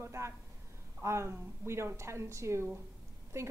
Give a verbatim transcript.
about that. Um, we don't tend to